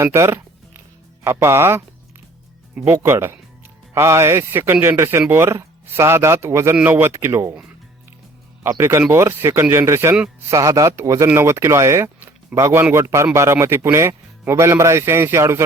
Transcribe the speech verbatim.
नंतर हा पहा बोकड, हा आहे सेकंड जनरेशन बोर, सहा दात वजन नव्वद kilo. African bore second generation सहा दात वजन नव्वद किलो आहे. Bagwan goat farm Baramati Pune. Mobile number आहे शहाऐंशी अडुसष्ट